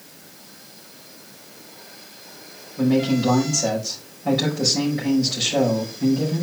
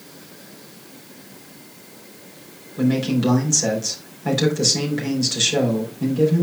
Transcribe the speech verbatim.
When making blind sets, I took the same pains to show and give him